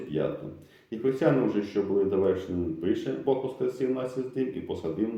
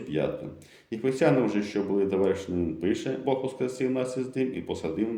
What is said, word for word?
п'яте. І християни вже, що були довершені, пише, Бог воскресив нас із ним і посадив